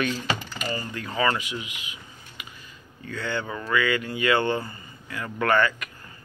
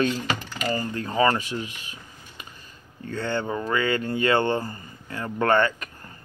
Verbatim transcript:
On the harnesses, you have a red and yellow and a black.